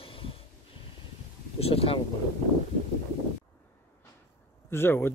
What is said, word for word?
دوست خواهم کنم. Zo,